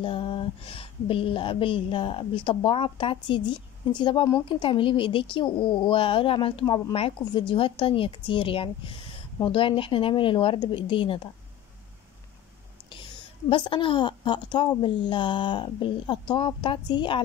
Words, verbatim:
بال بال بالطباعه بتاعتي دي. انتي طبعا ممكن تعمليه بايديكي، وانا عملته معاكم في فيديوهات تانية كتير، يعني موضوع ان احنا نعمل الورد بايدينا ده. بس انا هقطعه بالقطاعه بتاعتي